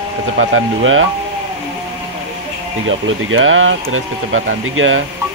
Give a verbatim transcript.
kecepatan dua, tiga puluh tiga, terus kecepatan tiga.